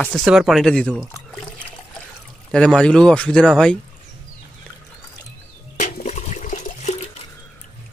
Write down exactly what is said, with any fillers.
আস্তে আস্তে আবার পানিটা দিয়ে দেবো যাতে মাছগুলো অসুবিধা না হয়।